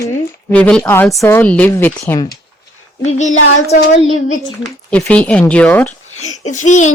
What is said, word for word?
Hmm? We will also live with him. We will also live with him. If we endure. If we